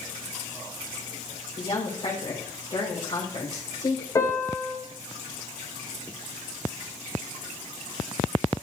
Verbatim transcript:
The young Frederick, during the conference, seemed